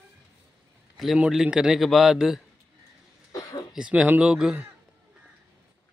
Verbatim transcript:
clay modelling करने के बाद इसमें हम लोग